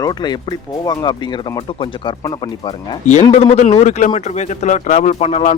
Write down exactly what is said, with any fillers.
ரோட்ல எப்படி போவாங்க அப்படிங்கறத மட்டும் கொஞ்சம் கற்பனை பண்ணி பாருங்க. எண்பது முதல் நூறு கிலோமீட்டர் வேகத்துல டிராவல் பண்ணலாம்